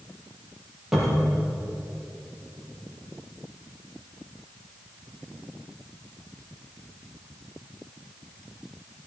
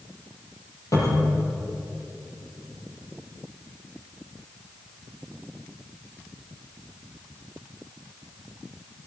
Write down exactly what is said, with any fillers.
(no speech)